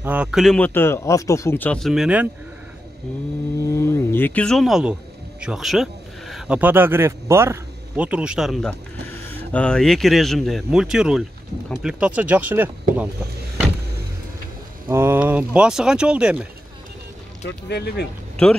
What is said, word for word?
Климаты автофункциясы менен эки зоналуу. Жакшы. Подогрев бар отургучтарында. Эки режимде. Мультируль. Комплектация жакшы эле мунаныкы. Басы канча болду эми? төрт жүз элүү миң.